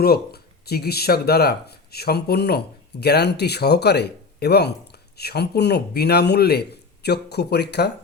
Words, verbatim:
রোগ চিকিৎসক দ্বারা সম্পূর্ণ গ্যারান্টি সহকারে এবং সম্পূর্ণ বিনামূল্যে চক্ষু পরীক্ষা